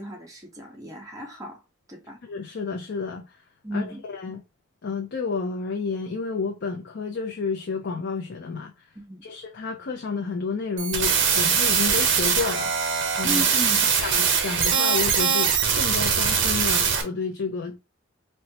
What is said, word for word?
化的视角也还好，对吧？是是的，是的，而且，嗯、呃，对我而言，因为我本科就是学广告学的嘛，其实他课上的很多内容我我是已经都学过了，嗯，讲讲的话，我只是更加加深了我对这个